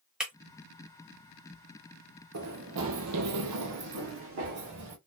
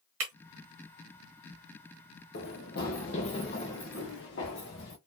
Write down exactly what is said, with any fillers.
(no speech)